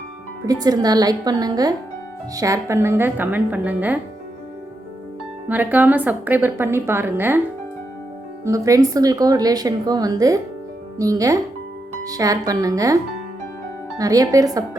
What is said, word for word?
பிடிச்சிருந்தால் லைக் பண்ணுங்கள், ஷேர் பண்ணுங்கள், கமெண்ட் பண்ணுங்கள். மறக்காமல் சப்ஸ்கிரைபர் பண்ணி பாருங்கள். உங்கள் ஃப்ரெண்ட்ஸுங்களுக்கும் ரிலேஷனுக்கும் வந்து நீங்கள் ஷேர் பண்ணுங்கள். நிறைய பேர் சப்ஸ்கிரைப்